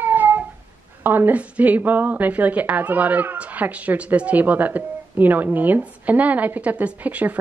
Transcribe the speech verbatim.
on this table. And I feel like it adds a lot of texture to this table that the, you know, it needs. And then I picked up this picture frame